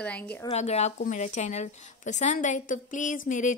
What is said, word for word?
कराएंगे। और अगर आपको मेरा चैनल पसंद आए तो प्लीज़ मेरे